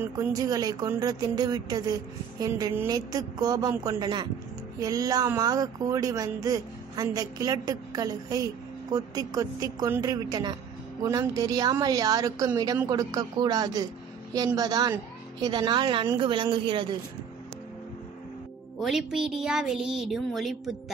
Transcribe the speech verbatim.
குஞ்சுகளை கொன்று தின்றுவிட்டது என்று நினைத்து கோபம் கொண்டன. எல்லாமாக கூடி வந்து அந்த கிழட்டுக்கழுகை கொத்தி கொத்தி கொன்றுவிட்டன. குணம் தெரியாமல் யாருக்கும் இடம் கொடுக்க கூடாது என்பதான் இதனால் நன்கு விளங்குகிறது. ஒலிபீடியா வெளியிடும் ஒலிப்புத்தகம்